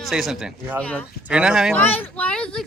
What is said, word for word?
Say something. You have that. You're not having one? Why, why is the